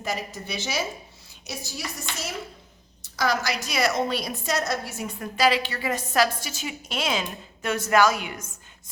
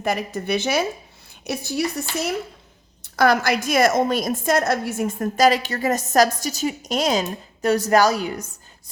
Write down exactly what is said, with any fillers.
synthetic division is to use the same um, idea, only instead of using synthetic, you're going to substitute in those values.